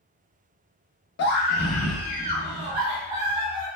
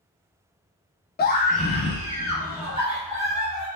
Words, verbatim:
(no speech)